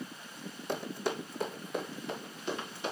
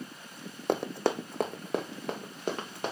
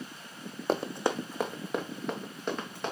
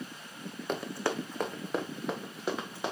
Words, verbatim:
(no speech)